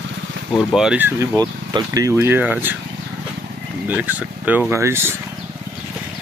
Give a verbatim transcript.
और बारिश भी बहुत तगड़ी हुई है आज, देख सकते हो गाइस।